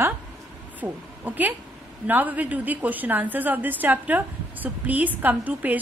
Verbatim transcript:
food. Okay. Now we will do the question answers of this chapter. So please come to page